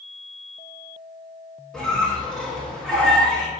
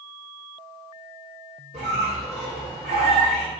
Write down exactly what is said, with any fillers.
(no speech)